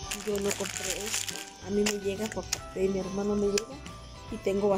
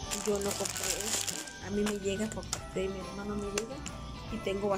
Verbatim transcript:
yo no compré esto. A mí me llega por parte de mi hermano, me llega y tengo